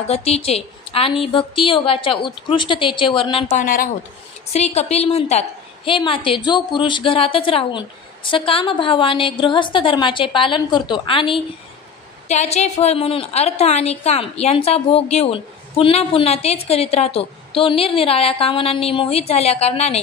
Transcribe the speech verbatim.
गतीचे आणि भक्तियोगाच्या उत्कृष्टतेचे वर्णन पाहणार आहोत. श्री कपिल म्हणतात, हे माते, जो पुरुष घरातच राहून सकाम भावाने गृहस्थ धर्माचे पालन करतो आणि त्याचे फळ म्हणून अर्थ आणि काम यांचा भोग घेऊन पुन्हा पुन्हा तेच करीत राहतो, तो निरनिराळ्या कामनांनी मोहित झाल्या कारणाने